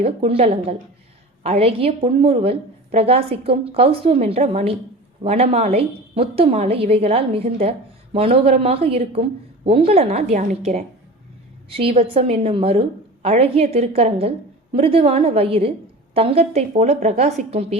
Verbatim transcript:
குண்டலங்கள், அழகிய புன்முறுவல், பிரகாசிக்கும் கௌஸ்துவம் என்ற மணி, வனமாலை, முத்து மாலை இவைகளால் மிகுந்த மனோகரமாக இருக்கும் உங்களை நான் தியானிக்கிறேன். ஸ்ரீவத்சம் என்னும் மறு, அழகிய திருக்கரங்கள், மிருதுவான வயிறு, தங்கத்தை போல பிரகாசிக்கும் பீ